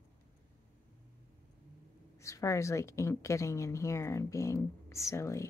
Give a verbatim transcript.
As far as like ink getting in here and being silly.